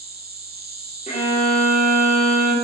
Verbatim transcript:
(no speech)